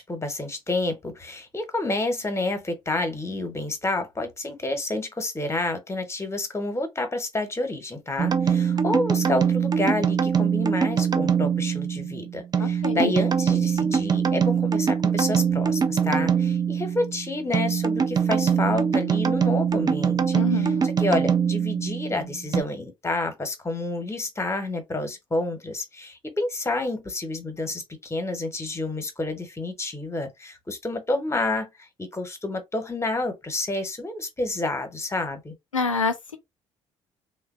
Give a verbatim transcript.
por bastante tempo e começa, né, a afetar ali o bem-estar, pode ser interessante considerar alternativas como voltar para a cidade de origem, tá? Ou buscar outro lugar ali que combine mais com o próprio estilo de vida. Ok. Daí, antes de decidir, é bom conversar com pessoas próximas, tá? E refletir, né, sobre o que faz falta ali no novo ambiente. Uhum. Só que, olha, dividir a decisão em etapas, como listar, né, prós e contras, e pensar em possíveis mudanças pequenas antes de uma escolha definitiva, costuma tomar e costuma tornar o processo menos pesado, sabe? Ah, sim.